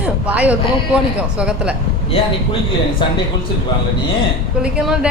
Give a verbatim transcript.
வாய் ஒருத்தரும் கோணிக்கும் சுகத்துல. ஏன் நீ குளிக்கல? நீ சண்டே குளிச்சிருப்பாங்கல நீ. குளிக்கணும்